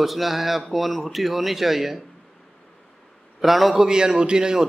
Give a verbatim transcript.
सोचना है, आपको अनुभूति होनी चाहिए। प्राणों को भी अनुभूति नहीं होती।